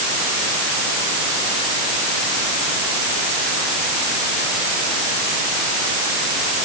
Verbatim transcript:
(no speech)